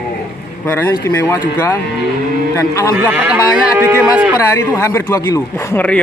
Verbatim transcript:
Barangnya istimewa juga. Dan alhamdulillah perkembangannya A B G Mas per hari itu hampir dua kilo. Ngeri.